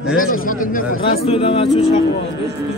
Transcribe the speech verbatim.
راست o'ylamoqchi haqi oldik.